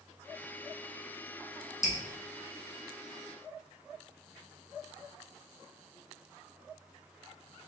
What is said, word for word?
(no speech)